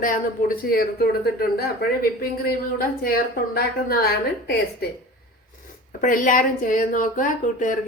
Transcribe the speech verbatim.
അന്ന് പൊടിച്ച് ചേർത്ത് കൊടുത്തിട്ടുണ്ട്. അപ്പോഴേ വിപ്പിംഗ് ക്രീം കൂടെ ചേർത്തുണ്ടാക്കുന്നതാണ് ടേസ്റ്റ്. അപ്പോഴെല്ലാവരും ചെയ്ത് നോക്കുക കൂട്ടുകാർക്ക്.